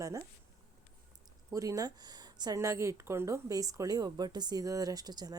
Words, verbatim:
ಪುರಿನ ಸಣ್ಣಾಗಿ ಇಟ್ಕೊಂಡು ಬೇಯಿಸ್ಕೊಳ್ಳಿ. ಒಬ್ಬಟ್ಟು ಸೀದೋದ್ರಷ್ಟು ಚೆನ್ನಾಗಿ